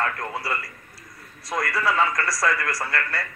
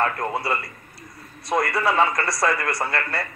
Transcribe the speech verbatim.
R T O ಒಂದರಲ್ಲಿ. So ಇದನ್ನ ನಾನು ಖಂಡಿಸ್ತಾ ಇದ್ದೀವಿ ಸಂಘಟನೆ.